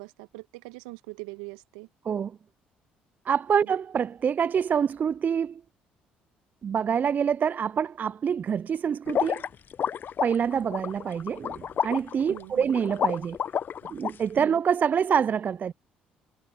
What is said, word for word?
असतात. प्रत्येकाची संस्कृती वेगळी असते. हो. आपण प्रत्येकाची संस्कृती बघायला गेलं तर आपण आपली घरची संस्कृती पहिल्यांदा बघायला पाहिजे आणि ती पुढे नेलं पाहिजे. इतर लोकं सगळे साजरा करतात.